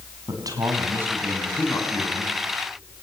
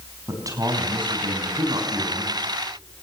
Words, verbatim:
But Tom and Mrs. Wren could not hear him.